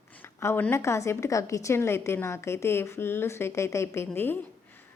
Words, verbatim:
ఆ ఉన్న కాసేపటికి ఆ కిచెన్లో అయితే నాకైతే ఫుల్ స్వెట్ అయితే అయిపోయింది.